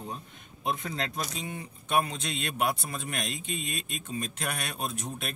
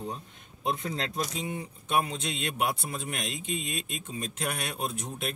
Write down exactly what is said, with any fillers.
हुआ। और फिर नेटवर्किंग का मुझे ये बात समझ में आई कि ये एक मिथ्या है और झूठ है।